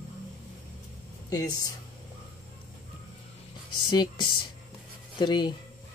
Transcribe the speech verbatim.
is six three